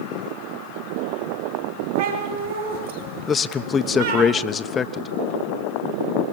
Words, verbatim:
Thus a complete separation is effected.